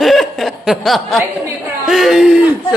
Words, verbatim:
Like me, bro.